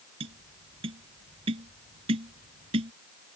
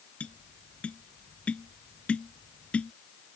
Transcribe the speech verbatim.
(no speech)